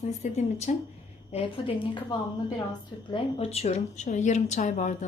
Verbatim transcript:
istediğim için e, pudenin kıvamını biraz sütle açıyorum. Şöyle yarım çay bardağı